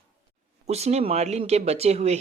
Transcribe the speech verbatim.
उसने मार्लिन के बचे हुए